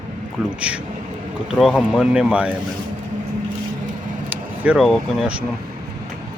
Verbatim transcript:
ключ, котрого ми не маємо. Хірово, звісно.